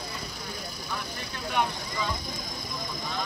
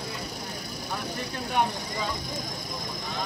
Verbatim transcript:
Am Chicken Drum.